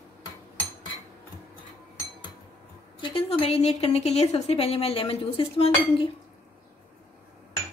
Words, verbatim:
Chicken को marinate करने के लिए सबसे पहले मैं लेमन जूस इस्तेमाल करूंगी।